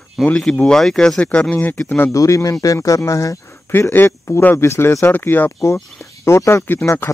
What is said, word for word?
मूली की बुआई कैसे करनी है, कितना दूरी मेंटेन करना है, फिर एक पूरा विश्लेषण कि आपको टोटल कितना